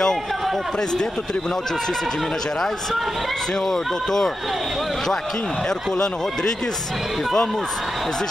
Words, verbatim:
Com o presidente do Tribunal de Justiça de Minas Gerais, senhor doutor Joaquim Herculano Rodrigues, e vamos exigir